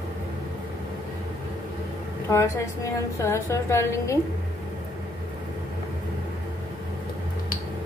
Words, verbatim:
थोड़ा सा इसमें हम सोया सॉस डाल लेंगे।